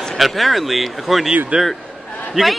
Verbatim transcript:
And apparently, according to you, they're you can,